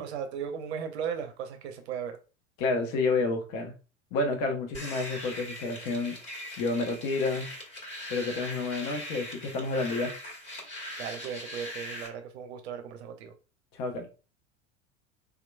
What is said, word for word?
O sea, te digo como un ejemplo de las cosas que se puede ver. Claro, sí, yo voy a buscar. Bueno, Carlos, muchísimas gracias por tu asesoración. Yo me retiro. Espero que tengas una buena noche. Así que estamos hablando ya. Dale, cuídate, cuídate. La verdad que fue un gusto haber conversado contigo. Chao, Carlos.